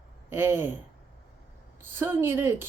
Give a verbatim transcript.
예, 성의를